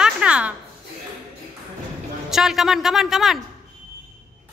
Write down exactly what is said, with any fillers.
ডাক না, চল, কামান কামান কামান।